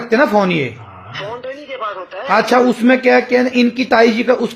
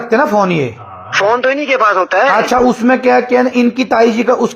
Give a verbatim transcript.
ना फोन, ये फोन तो इन्हीं के पास होता है। अच्छा, उसमें क्या क्या इनकी ताई जी का उस